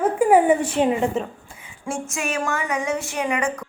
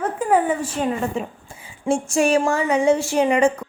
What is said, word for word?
நமக்கு நல்ல விஷயம் நடந்துடும். நிச்சயமாக நல்ல விஷயம் நடக்கும்.